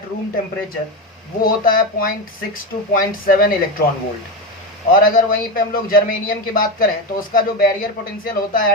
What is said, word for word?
Room temperature वो होता है point six two point seven electron volt. और अगर वहीं पे हम लोग जर्मेनियम की बात करें तो उसका जो बैरियर पोटेंशियल होता है